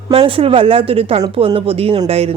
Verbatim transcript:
മനസ്സിൽ വല്ലാത്തൊരു തണുപ്പ് വന്ന് പൊതിയുന്നുണ്ടായിരുന്നു.